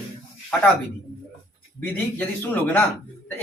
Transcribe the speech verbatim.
हटा विधि। विधि यदि सुन लोगे ना